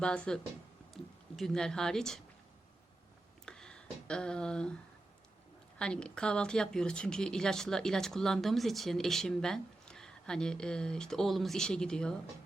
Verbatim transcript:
bazı günler hariç. Ee, hani kahvaltı yapıyoruz çünkü ilaçla ilaç kullandığımız için eşim ben. Hani e, işte oğlumuz işe gidiyor.